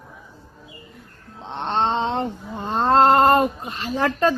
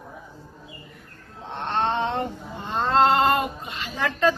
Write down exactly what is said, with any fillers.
কালারটা